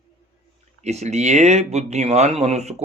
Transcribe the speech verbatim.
इसलिए बुद्धिमान मनुष्य को